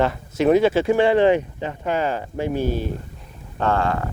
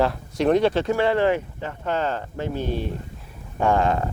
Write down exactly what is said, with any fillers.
นะสิ่งเหล่านี้จะเกิดขึ้นไม่ได้เลยนะถ้าไม่มี